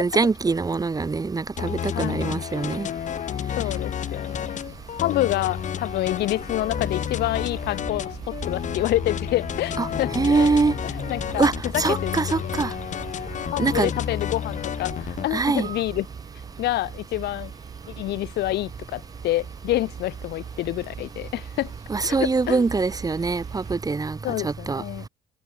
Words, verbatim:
ジャンキーなものがね、なんか食べたくなりますよね。そうですよね。パブが多分イギリスの中で一番いい観光スポットだって言われてて、あ、へーなんかふざけてそっかそっか、パブで食べるご飯とか、はい、ビールが一番イギリスはいいとかって現地の人も言ってるぐらいでまあそういう文化ですよね、パブでなんかちょっと